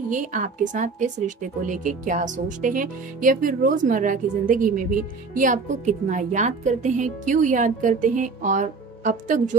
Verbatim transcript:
ये आपके साथ इस रिश्ते को लेके क्या सोचते हैं, या फिर रोजमर्रा की जिंदगी में भी ये आपको कितना याद करते हैं, क्यों याद करते हैं, और अब तक जो